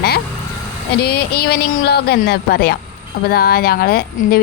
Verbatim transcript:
ഒരു evening vlog എന്ന് പറയാം. അപ്പോൾ ഇതാ ഞങ്ങൾ എൻ്റെ